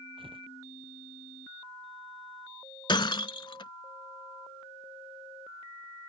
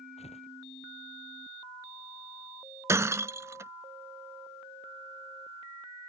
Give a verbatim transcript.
(no speech)